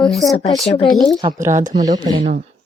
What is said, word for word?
మోసపరచబడి అపరాధములో పడెను.